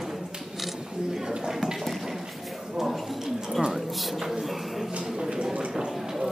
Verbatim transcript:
Alright.